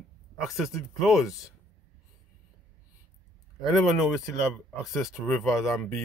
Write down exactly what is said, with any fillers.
access did close. I never know we still have access to rivers and beaches.